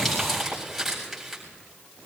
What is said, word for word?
(no speech)